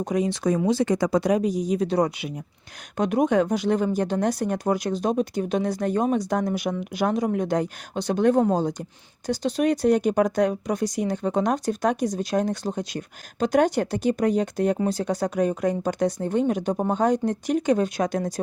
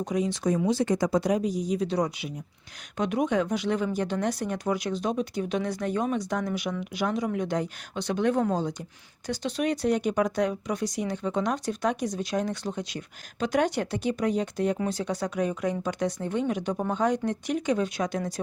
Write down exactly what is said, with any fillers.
української музики та потребі її відродження. По-друге, важливим є донесення творчих здобутків до незнайомих з даним жанром людей, особливо молоді. Це стосується як і професійних виконавців, так і звичайних слухачів. По-третє, такі проєкти, як «Музика Сакра Юкрейн. Партесний вимір», допомагають не тільки вивчати національну